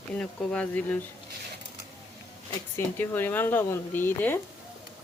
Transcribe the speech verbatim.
এনেকৈ ভাজিলোঁ এক চিমটি পৰিমাণ লবণ দি দে